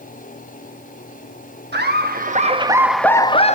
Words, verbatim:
(no speech)